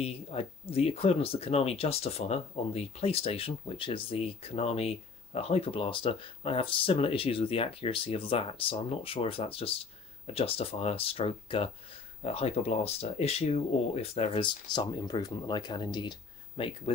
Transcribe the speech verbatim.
the, uh, the equivalent of the Konami Justifier on the PlayStation, which is the Konami uh, Hyper Blaster, I have similar issues with the accuracy of that, so I'm not sure if that's just a Justifier stroke uh, uh, Hyper Blaster issue, or if there is some improvement that I can indeed make with